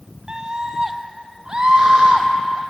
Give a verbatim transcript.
(no speech)